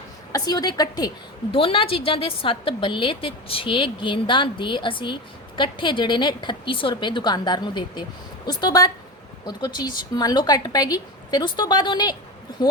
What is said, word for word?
ਅਸੀਂ ਉਹਦੇ ਇਕੱਠੇ ਦੋਨਾਂ ਚੀਜ਼ਾਂ ਦੇ ਸੱਤ ਬੱਲੇ ਤੇ ਛੇ ਗੇਂਦਾਂ ਦੇ ਅਸੀਂ ਇਕੱਠੇ ਜਿਹੜੇ ਨੇ अठत्ती सौ रुपये दुकानदार ਨੂੰ देते। उस तो बाद ਉਹਦੇ ਕੋਲ चीज़ मान लो घट पैगी, फिर उस तो बाद उन्हें